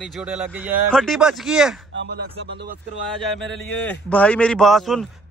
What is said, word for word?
चोटें लग गई है, हड्डी बच गई है। एम्बुलेंस का बंदोबस्त करवाया जाए मेरे लिए। भाई मेरी बात सुन,